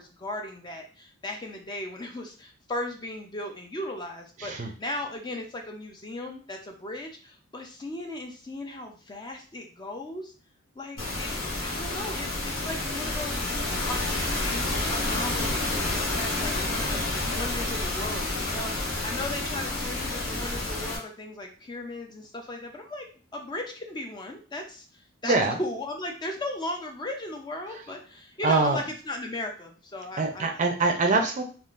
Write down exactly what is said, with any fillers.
guarding that back in the day when it was first being built and utilized. But now, again, it's like a museum that's a bridge. But seeing it and seeing how vast it goes, like, I don't know, it's, it's like one of those artistic pieces. I don't know, like wonders of the world. You know, I know they try to tell you that the wonders of the world are things like pyramids and stuff like that, but I'm like, a bridge can be one. That's that's Yeah. cool. I'm like, there's no longer bridge in the world, but you know, I'm Uh, like, it's not in America, so I, and, I and, and, and I'm so